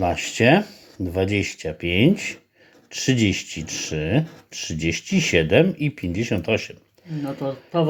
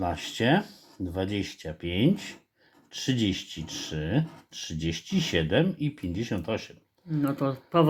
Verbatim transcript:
piętnaście, dwadzieścia pięć, trzydzieści trzy, trzydzieści siedem i pięćdziesiąt osiem. No to